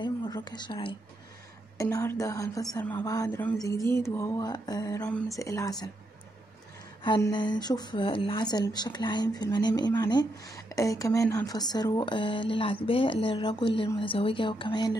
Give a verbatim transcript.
والرقية الشرعية. النهاردة هنفسر مع بعض رمز جديد وهو رمز العسل. هنشوف العسل بشكل عام في المنام ايه معناه، آه كمان هنفسره آه للعزباء، للرجل، للمتزوجة، وكمان